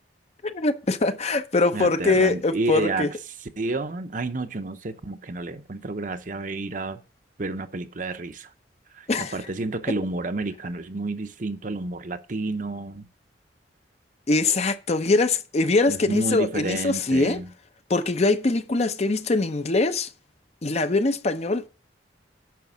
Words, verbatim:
Pero Me ¿por qué? aterran. Y de ¿Por qué? acción, ay no, yo no sé, como que no le encuentro gracia a ir a ver una película de risa. Y aparte siento que el humor americano es muy distinto al humor latino, Exacto, vieras, eh, vieras es que en muy eso, en eso sí, ¿eh? diferente. Porque yo hay películas que he visto en inglés y la veo en español